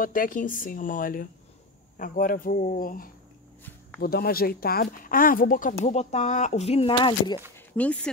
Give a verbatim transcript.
Até aqui em cima, olha. Agora vou... Vou dar uma ajeitada. Ah, vou botar, vou botar o vinagre. Me ensinou.